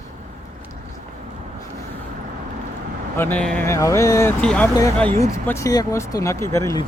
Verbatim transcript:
અને હવેથી આપણે એક આ યુદ્ધ પછી એક વસ્તુ નક્કી કરી લીધી